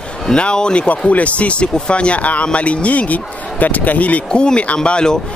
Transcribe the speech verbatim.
nao ni kwa kule sisi kufanya amali nyingi katika hili kumi ambalo